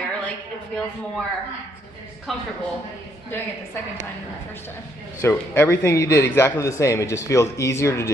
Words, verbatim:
Like it feels more comfortable doing it the second time than the first time. So everything you did exactly the same. It just feels easier to do.